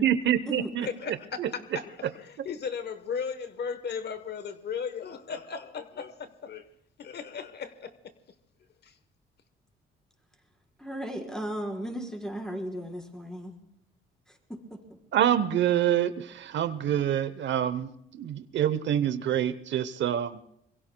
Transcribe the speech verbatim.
He said, have a brilliant birthday, my brother. Brilliant. All right. Um, Minister John, how are you doing this morning? I'm good. I'm good. Um, everything is great. Just um,